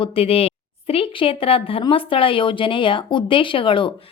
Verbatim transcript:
ಗೊತ್ತಿದೆ. ಶ್ರೀ ಕ್ಷೇತ್ರ ಧರ್ಮಸ್ಥಳ ಯೋಜನೆಯ ಉದ್ದೇಶಗಳು.